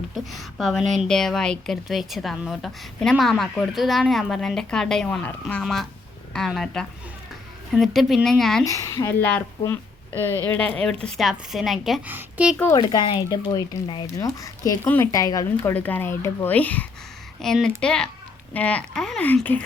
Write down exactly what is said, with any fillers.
അപ്പോൾ അവന് എൻ്റെ വായിക്കെടുത്ത് വെച്ച് തന്നു കേട്ടോ. പിന്നെ മാമാക്ക് കൊടുത്തു. ഇതാണ് ഞാൻ പറഞ്ഞ എൻ്റെ കട ഓണർ മാമ ആണ് കേട്ടോ. എന്നിട്ട് പിന്നെ ഞാൻ എല്ലാവർക്കും ഇവിടെ ഇവിടുത്തെ സ്റ്റാഫ്സിനൊക്കെ കേക്ക് കൊടുക്കാനായിട്ട് പോയിട്ടുണ്ടായിരുന്നു. കേക്കും മിഠായികളും കൊടുക്കാനായിട്ട് പോയി. എന്നിട്ട്